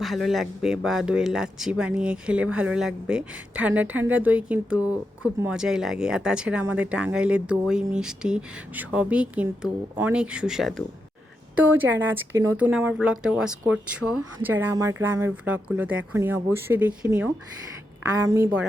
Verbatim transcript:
ভালো লাগবে বা দইয়ের লাচ্ছি বানিয়ে খেলে ভালো লাগবে। ঠান্ডা ঠান্ডা দই কিন্তু খুব মজাই লাগে। আর তাছাড়া আমাদের টাঙ্গাইলের দই মিষ্টি সবই কিন্তু অনেক সুস্বাদু। তো যারা আজকে নতুন আমার ব্লগটা ওয়াচ করছো, যারা আমার গ্রামের ব্লগগুলো দেখোনি অবশ্যই দেখে নিও। আমি বড়